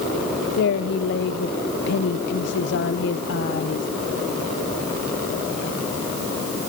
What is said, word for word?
There he lay with penny pieces on his eyes.